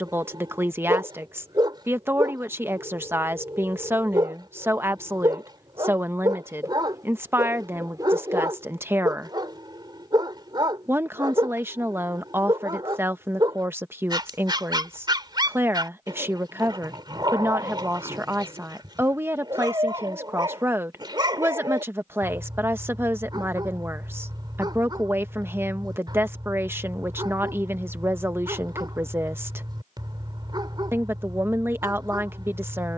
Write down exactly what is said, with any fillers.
to the ecclesiastics, the authority which he exercised being so new, so absolute, so unlimited, inspired them with disgust and terror. One consolation alone offered itself in the course of Hewitt's inquiries. Clara, if she recovered, would not have lost her eyesight. Oh, we had a place in King's Cross Road. It wasn't much of a place, but I suppose it might have been worse. I broke away from him with a desperation which not even his resolution could resist. Nothing but the womanly outline could be discerned.